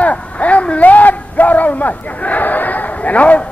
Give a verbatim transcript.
I am Lord God Almighty. And also